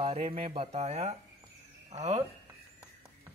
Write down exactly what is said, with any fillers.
बारे में बताया और